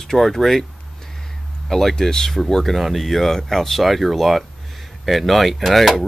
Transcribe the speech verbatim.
discharge rate. I like this for working on the uh, outside here a lot at night, and I